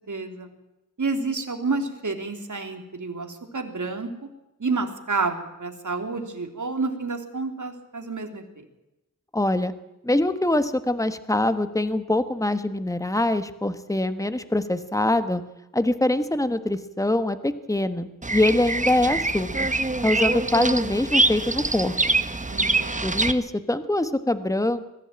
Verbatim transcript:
certeza. E existe alguma diferença entre o açúcar branco e mascavo para a saúde ou, no fim das contas, faz o mesmo efeito? Olha, mesmo que o açúcar mascavo tenha um pouco mais de minerais por ser menos processado, a diferença na nutrição é pequena e ele ainda é açúcar, causando quase o mesmo efeito no corpo. Por isso, tanto o açúcar branco